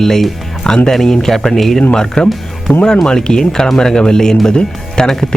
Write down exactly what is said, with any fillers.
இல்லை. அந்த அணியின் captain Aiden Markram Umran Malik ஏன் களமிறங்கவில்லை என்பது தனக்கு